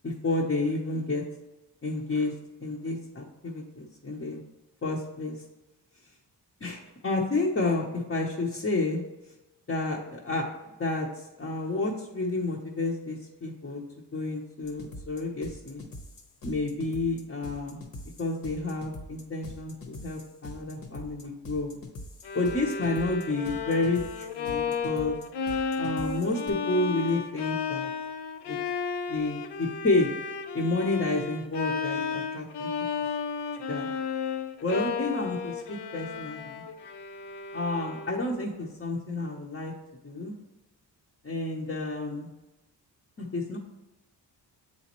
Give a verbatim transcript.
before they even get engaged in these activities in the first place. I think uh, if I should say that uh, that uh, what really motivates these people to go into surrogacy may be uh, because they have intention to help another family grow. But this might not be very true because uh, most people really think that it's the, the pay, the money that is involved that is attracting people to that. Well, if I'm to speak personally, um, I don't think it's something I would like to do, and um, it is not